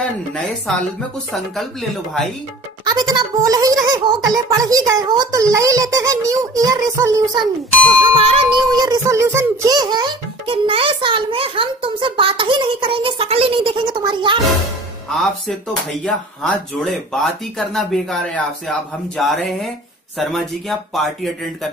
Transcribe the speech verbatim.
नए साल में कुछ संकल्प ले लो भाई। अब इतना बोल ही रहे हो, गले पड़ ही गए हो, तो ले लेते हैं न्यू ईयर रिसोल्यूशन। तो हमारा न्यू ईयर रिसोल्यूशन ये है कि नए साल में हम तुमसे बात ही नहीं करेंगे, शकल ही नहीं देखेंगे तुम्हारी यार। आपसे तो भैया हाथ जोड़े, बात ही करना बेकार है आपसे। अब हम जा रहे हैं शर्मा जी के यहाँ पार्टी अटेंड करने।